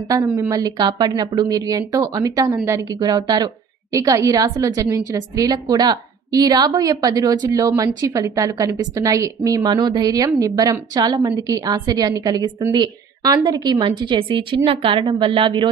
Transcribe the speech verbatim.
సంతానం మిమ్మల్ని కాపాడినప్పుడు మీరు ఎంతో అమితానందానికి గురవుతారు. ఇక ఈ రాశిలో జన్మించిన స్త్రీలకు కూడా ఈ రాబోయే పది రోజుల్లో మంచి ఫలితాలు కనిపిస్తున్నాయి. మీ మనోధైర్యం నిబ్బరం చాలా మందికి ఆశ్చర్యాన్ని కలిగిస్తుంది. అందరికీ మంచి చేసి చిన్న కారణం వల్ల విరోధ